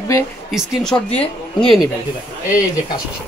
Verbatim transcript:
Screenshot দিয়ে নিয়ে নেবেন। এই যে কাজ শেষ।